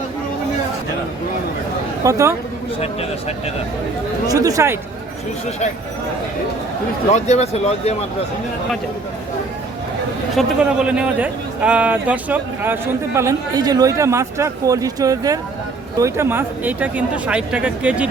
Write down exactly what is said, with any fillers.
কত? ষাট টাকা। ষাট টাকা শুধু ষাট? লজ দেবে লজ দিয়ে মাত্র সত্যি কথা বলে নেওয়া যায়। দর্শক শুনতে পারলেন এই যে লইটা মাছটা কোল্ড স্টোরেজের লইটা মাছ, এইটা কিন্তু ষাট টাকা কেজি